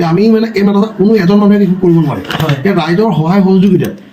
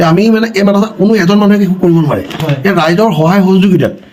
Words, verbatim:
আমি মানে এই কথা কোনো এজন মানুহে একো কৰিব নোৱাৰে ৰাইজৰ সহায় সহযোগিতাত